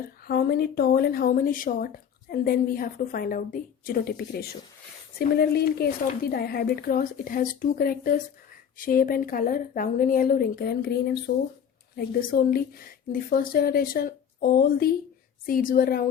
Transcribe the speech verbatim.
how many tall and how many short, and then we have to find out the genotypic ratio. Similarly, in case of the dihybrid cross, it has two characters, shape and color, round and yellow, wrinkle and green, and so like this only. In the first generation, all the seeds were round